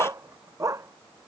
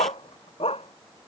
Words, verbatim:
(no speech)